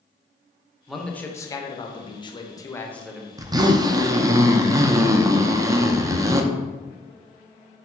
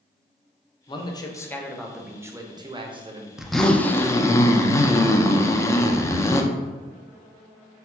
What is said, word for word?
Among the chips scattered about the beach lay the two axes that had been